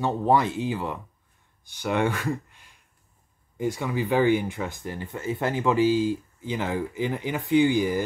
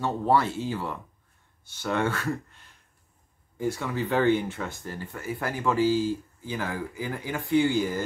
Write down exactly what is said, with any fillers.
not white either. So it's going to be very interesting. If if anybody, you know, in in a few years.